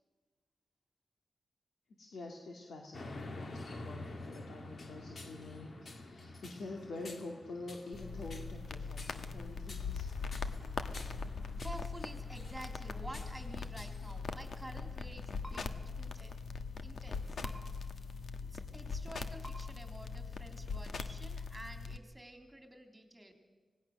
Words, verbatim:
It's just as fascinating to see what different university names. It felt very hopeful even though it was uncertainties. Hopeful is exactly what I need right now. My current reading feels inten- intense. It's historical fiction about the French Revolution and it's uh, incredible detail.